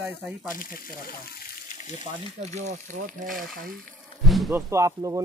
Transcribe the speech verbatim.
ऐसा ही पानी फेंकते रहता है। ये पानी का जो स्रोत है ऐसा ही। तो दोस्तों आप लोगों